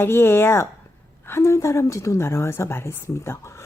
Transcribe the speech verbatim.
말이에요. 하늘다람쥐도 날아와서 말했습니다.